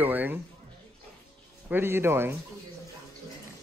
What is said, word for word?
Doing? What are you doing?